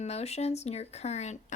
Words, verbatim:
emotions and your current